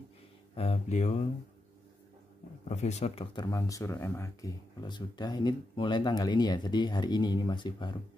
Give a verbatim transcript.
uh, beliau Profesor Doktor Mansur M A G. Kalau sudah, ini mulai tanggal ini ya, jadi hari ini ini masih baru.